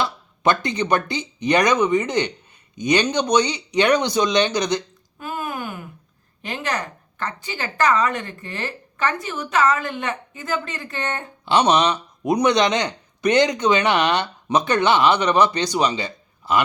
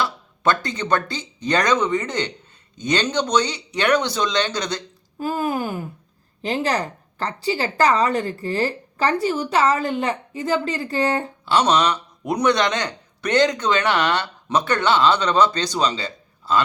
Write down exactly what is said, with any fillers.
பட்டிக்கு பட்டி இழவு வீடு எங்கே போய் இழவு சொல்லங்கிறது. ம் எங்க கட்சி கட்ட ஆள் இருக்கு, கஞ்சி ஊத்த ஆள் இல்லை, இது எப்படி இருக்கு? ஆமாம், உண்மைதானே. பேருக்கு வேணா மக்கள்லாம் ஆதரவாக பேசுவாங்க.